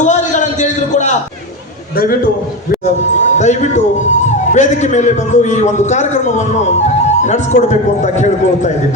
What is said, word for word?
ಅಂತ ಹೇಳಿದ್ರು ಕೂಡ ದಯವಿಟ್ಟು ದಯವಿಟ್ಟು ವೇದಿಕೆ ಮೇಲೆ ಬಂದು ಈ ಒಂದು ಕಾರ್ಯಕ್ರಮವನ್ನು ನಡೆಸಿಕೊಡ್ಬೇಕು ಅಂತ ಕೇಳ್ಕೊಳ್ತಾ ಇದ್ದೀನಿ.